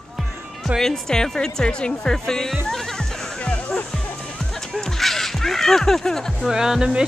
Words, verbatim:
We're in Stanford searching for food. We're on a mission.